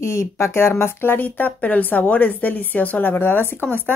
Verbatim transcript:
y va a quedar más clarita, pero el sabor es delicioso, la verdad, así como está.